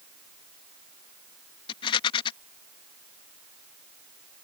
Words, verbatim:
(no speech)